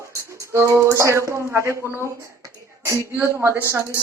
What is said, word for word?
তো সেরকম ভাবে কোনো ভিডিও তোমাদের সঙ্গে